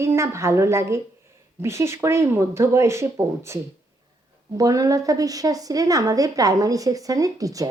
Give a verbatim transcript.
না ভালো লাগে, বিশেষ করে এই মধ্য বয়সে পৌঁছে। বনলতা বিশ্বাস ছিলেন আমাদের প্রাইমারি সেকশানের টিচার।